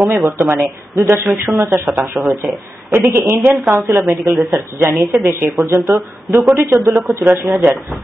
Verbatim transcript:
কমে বর্তমানে দুই দশমিক শূন্য চার শতাংশ হয়েছে। এদিকে Indian council of medical research জানিয়েছে দেশে এ পর্যন্ত দু কোটি চোদ্দ লক্ষ চুরাশি হাজার